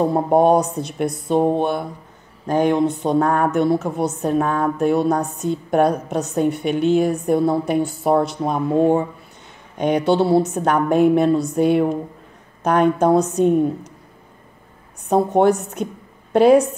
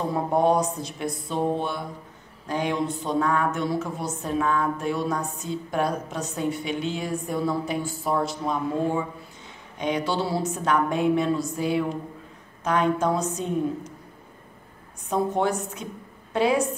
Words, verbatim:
uma bosta de pessoa, né? Eu não sou nada, eu nunca vou ser nada, eu nasci para ser infeliz, eu não tenho sorte no amor, é, todo mundo se dá bem, menos eu, tá? Então, assim, são coisas que precisam